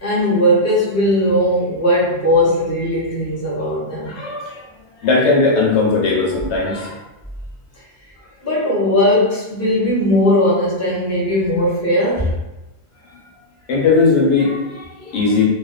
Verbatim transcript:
and workers will know what boss really thinks about them. That can be uncomfortable sometimes. But works will be more honest and maybe more fair. Interviews will be easy